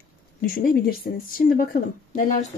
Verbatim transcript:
düşünebilirsiniz. Şimdi bakalım neler